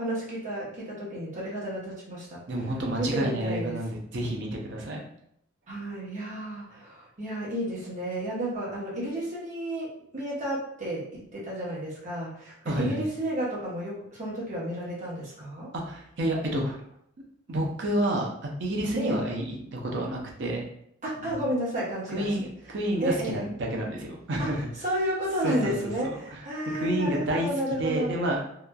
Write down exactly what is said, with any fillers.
話聞いた聞いた時に鳥肌が立ちました。でもほんと間違見てみいない映たいです。画なんで、ぜひ見てください。はい、いや、いや、いいですね。いや、なんか、あの、イギリスに見えたって言ってたじゃないですか。で、イギリはいはい。ス映画とかもよくその時は見られたんですか？あ、いやいや、えっと、僕は、あの、イギリスには、え、行ったことはなくて、あ、あ、ごあの、めんなさい、勘違クイーンいして。クイーンが好きなええええ。だけなんですよ。あ、そういうことなんそうそうですね。そうそう。で、クイーンああ、が大なるほど好きで、で、なるほど。まあ